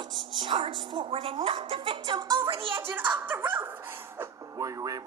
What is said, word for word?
It's charged forward and knocked the victim over the edge and off the roof. Were you able